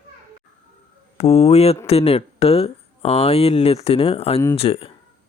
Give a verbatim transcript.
പൂയത്തിന് എട്ട്, ആയില്യത്തിന് അഞ്ച്.